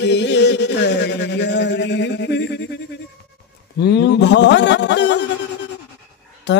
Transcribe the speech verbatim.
के तैयारी भारत